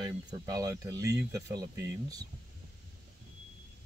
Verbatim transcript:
time for Bella to leave the Philippines.